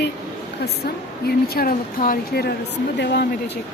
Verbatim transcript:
Kasım yirmi iki Aralık tarihleri arasında devam edecek.